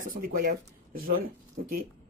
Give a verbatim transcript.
Ce sont des coillages jaunes, ok.